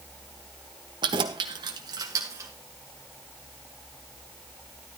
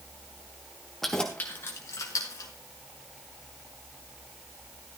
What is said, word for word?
(no speech)